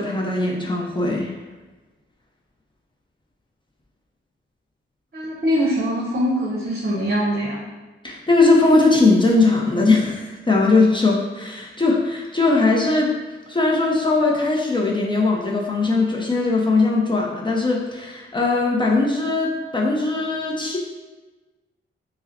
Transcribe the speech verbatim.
他的演唱会。他那个时候的风格是什么样的呀？那个时候风格就挺正常的，然后就是说，就就还是虽然说稍微开始有一点点往这个方向转，现在这个方向转了，但是，呃，百分之百分之七。